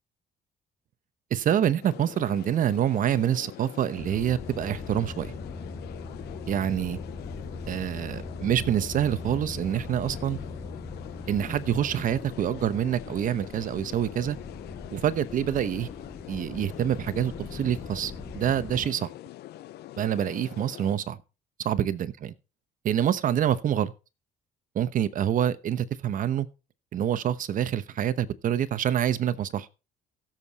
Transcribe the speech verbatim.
السبب إن إحنا في مصر عندنا نوع معيّن من الثقافة اللي هي بتبقى احترام شوية، يعني آآ مش من السهل خالص إن إحنا أصلًا إن حد يخُش حياتك ويأجّر منّك أو يعمل كذا أو يسوي كذا، وفجأة تلاقيه بدأ إيه، ي يهتم بحاجات وتفاصيل ليك خاصة، ده ده شيء صعب، فأنا بالاقيه في مصر إن هو صعب، صعب جدًا كمان، لإن مصر عندنا مفهوم غلط، ممكن يبقى هو أنت تفهم عنّه إن هو شخص داخل في حياتك بالطريقة ديّة عشان عايز منّك مصلحة.